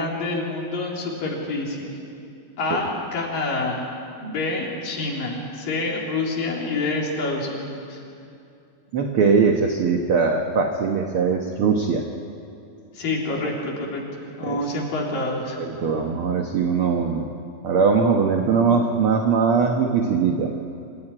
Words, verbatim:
del mundo en superficie. A, Canadá. B, China. C, Rusia. Y D, Estados Unidos. Ok, esa sí está fácil, esa es Rusia. Sí, correcto, correcto. Vamos empatados. Perfecto, vamos a ver si uno... Ahora vamos a ponerte una más, más, más dificilita.